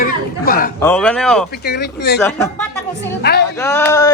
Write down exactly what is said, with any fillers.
Oh, gani oh. Pikang rik-rik. Ba't ako sila?